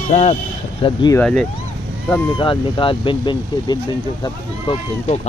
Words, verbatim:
सब सब्जी वाले सब निकाल निकाल बिन बिन से बिन बिन से सब इनको इनको